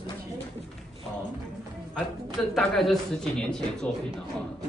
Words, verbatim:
哦，啊，这大概是十几年前的作品了哈。